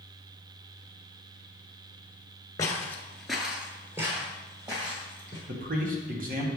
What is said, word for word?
The priest examined